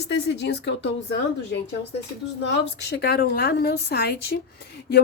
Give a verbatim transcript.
Os tecidinhos que eu tô usando, gente, é uns tecidos novos que chegaram lá no meu site. E eu